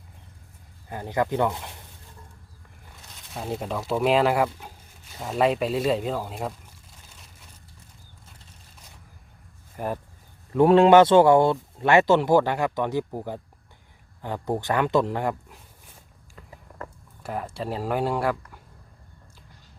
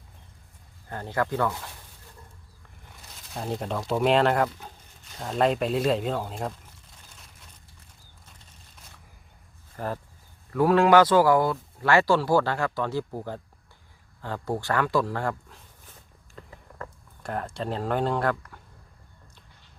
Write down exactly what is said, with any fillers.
อ่านี่ครับพี่น้องอันนี้กับดอกตัวแม่นะครับไล่ไปเรื่อยๆพี่น้องนี่ครับหลุมหนึ่งบ่าวโซกเอาหลายต้นโพดนะครับตอนที่ปลูกกับปลูกสามต้นนะครับก็จะเน้นน้อยนึงครับ